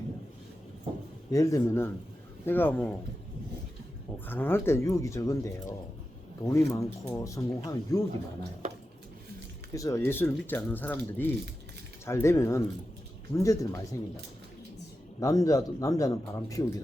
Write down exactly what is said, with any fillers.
예를 들면은 내가 뭐, 뭐 가난할 때는 유혹이 적은데요, 돈이 많고 성공하면 유혹이 많아요. 그래서 예수를 믿지 않는 사람들이 잘 되면은 문제들이 많이 생긴다고. 남자도, 남자는 바람 피우기도